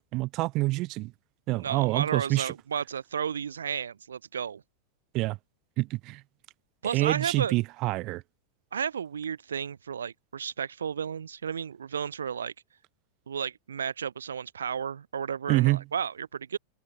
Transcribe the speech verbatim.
I'm gonna talk no jutsu. No, no oh, I'm supposed to be strong. About to throw these hands. Let's go. Yeah. Plus, and she'd a, be higher. I have a weird thing for like respectful villains. You know what I mean? Villains who are like, who like match up with someone's power or whatever. Mm-hmm. And they're like, wow, you're pretty good.